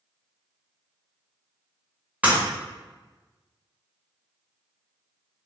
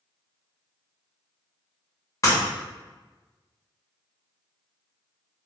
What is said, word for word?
(no speech)